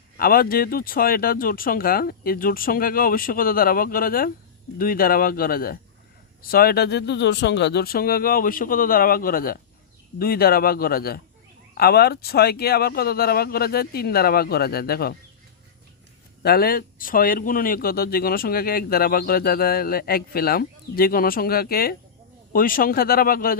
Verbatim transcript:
আবার যেহেতু ছয় এটা জোট সংখ্যা, এই জোট সংখ্যাকে অবশ্যই কত দ্বারা ভাগ করা যায়? দুই দ্বারা ভাগ করা যায়। ছয় এটা যেহেতু জোট সংখ্যা, জোট সংখ্যাকে অবশ্যই কত দ্বারা ভাগ করা যায়? দুই দ্বারা ভাগ করা যায়। আবার ছয়কে আবার কত দ্বারা ভাগ করা যায়? তিন দ্বারা ভাগ করা যায়। দেখো তাহলে ছয়ের গুণনীয়ক কত? যে কোনো সংখ্যাকে এক দ্বারা ভাগ করা যায়, তাহলে এক পেলাম। যে কোনো সংখ্যাকে ওই সংখ্যা দ্বারা ভাগ করা যায়